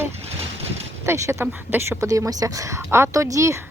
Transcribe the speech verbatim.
Та ще там дещо подивимося. А тоді